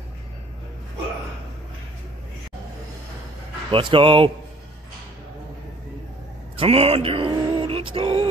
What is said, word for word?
Let's go. Come on, dude. Let's go.